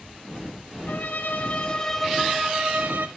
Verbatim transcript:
(no speech)